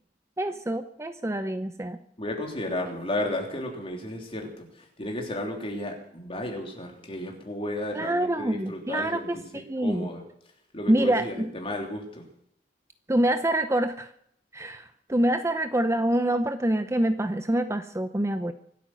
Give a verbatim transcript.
Eso, eso, David, o sea, Voy a considerarlo. La verdad es que lo que me dices es cierto. Tiene que ser algo que ella vaya a usar, que ella pueda realmente claro, disfrutar y claro que sentirse sí. cómoda. Lo que tú Mira, decías, el tema del gusto. tú me haces recordar, tú me haces recordar una oportunidad que me pasó, eso me pasó con mi abuela.